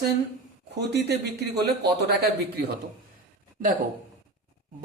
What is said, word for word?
ক্ষতিতে বিক্রি করলে কত টাকায় বিক্রি হতো। দেখো